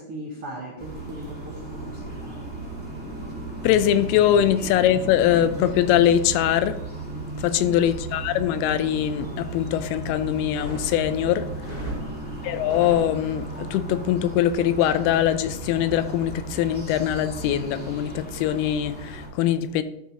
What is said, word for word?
fare? Per esempio iniziare eh, proprio dall'H R, facendo l'H R, magari appunto affiancandomi a un senior, però mh, tutto appunto quello che riguarda la gestione della comunicazione interna all'azienda, comunicazioni con i dipendenti